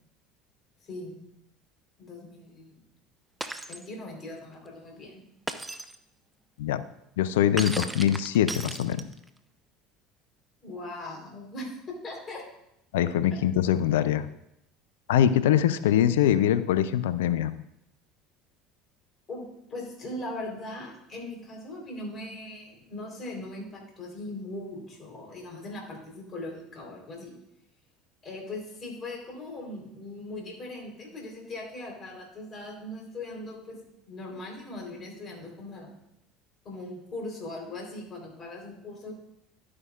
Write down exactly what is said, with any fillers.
Sí, dos mil veintiuno o veintidós, no me acuerdo muy bien. Ya, yo soy del dos mil siete más o menos. Wow. Ahí fue mi quinto secundaria. Ay, ¿qué tal esa experiencia de vivir el colegio en pandemia? Pues la verdad, en mi caso, a mí no me, no sé, no me impactó así mucho, digamos en la parte psicológica o algo así. Eh, pues sí fue como muy diferente, pues yo sentía que a cada rato estaba no estudiando pues normal, sino más bien estudiando como, como un curso o algo así, cuando pagas un curso